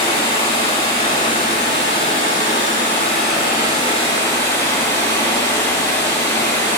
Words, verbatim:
(no speech)